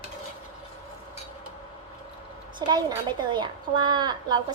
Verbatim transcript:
ใช้ได้อยู่นะใบเตยอ่ะเพราะว่าเราก็